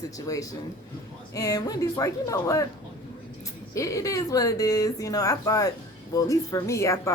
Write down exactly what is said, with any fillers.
situation. And Wendy's like, you know what? It, it is what it is. You know, I thought, well, at least for me, I thought